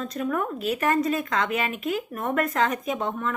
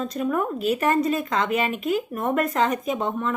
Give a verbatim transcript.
సంవత్సరంలో గీతాంజలి కావ్యానికి నోబెల్ సాహిత్య బహుమానం